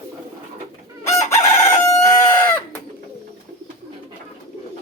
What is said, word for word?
(no speech)